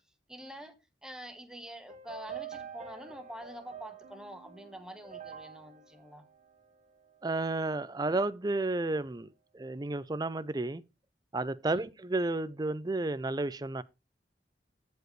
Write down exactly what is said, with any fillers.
இல்ல அ இத எ அ அனுபவிச்சுட்டு போனாலும் நம்ம பாதுகாப்பா பார்த்துக்கணும் அப்படின்ற மாரி உங்களுக்கு ஒரு எண்ணம் வந்துச்சுங்களா? அ அதாவது அ நீங்க சொன்ன மாதிரி, அத தவிர்க்கிறது வந்து நல்ல விஷயம் தான்.